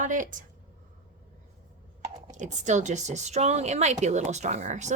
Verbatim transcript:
it. It's still just as strong. It might be a little stronger. So